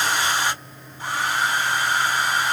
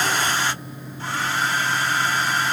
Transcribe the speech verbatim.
(no speech)